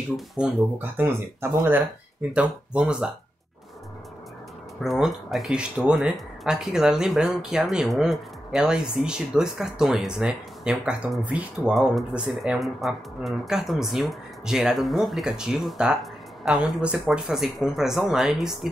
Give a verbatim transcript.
com um novo cartãozinho, tá bom, galera? Então, vamos lá. Pronto, aqui estou, né? Aqui, galera, lembrando que a Neon, ela existe dois cartões, né? Tem um cartão virtual, onde você é um, um cartãozinho gerado no aplicativo, tá? Onde você pode fazer compras online e